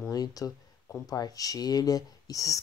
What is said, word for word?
muito, compartilha e se inscreve.